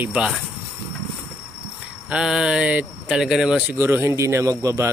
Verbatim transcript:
Iba. Ay, talaga naman siguro hindi na magbabago